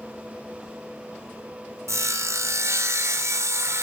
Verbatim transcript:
(no speech)